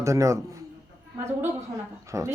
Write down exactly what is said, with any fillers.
धन्यवाद. माझं उडो खाऊ नका.